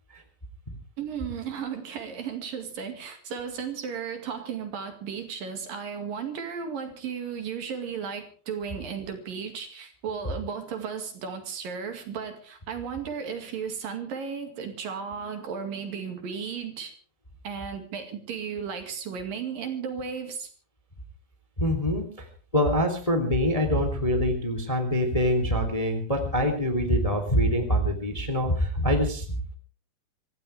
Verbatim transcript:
Mm, okay, interesting. So, since we're talking about beaches, I wonder what you usually like doing in the beach. Well, both of us don't surf, but I wonder if you sunbathe, jog, or maybe read. And ma- do you like swimming in the waves? Mm-hmm. Well, as for me, I don't really do sunbathing, jogging, but I do really love reading on the beach. You know, I just